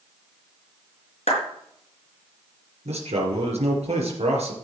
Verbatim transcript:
This jungle is no place for us.